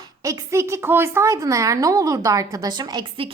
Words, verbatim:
Eksi iki koysaydın eğer ne olurdu arkadaşım? Eksi iki